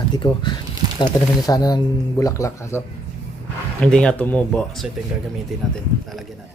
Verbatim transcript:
Hindi ko tatanimin niya sana ng bulaklak. So, hindi nga tumubo. So ito yung gagamitin natin. Lalagyan natin.